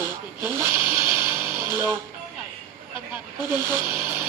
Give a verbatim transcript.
thì xuống đó lâu cẩn thận thôi đừng thôi.